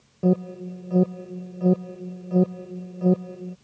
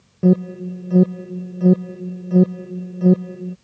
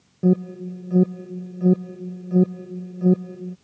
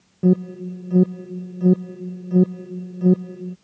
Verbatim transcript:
(no speech)